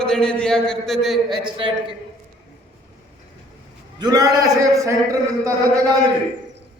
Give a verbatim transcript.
देने दिया करते थे एच सेट के। जुलाना से सेंटर मिलता था जगाधरी,